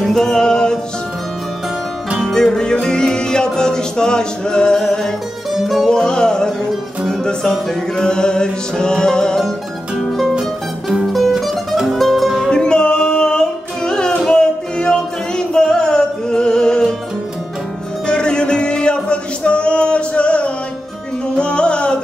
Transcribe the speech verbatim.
Eu reunia para distagem no aro da Santa Igreja. Irmão que batia o trimbete, reunia para distagem no aro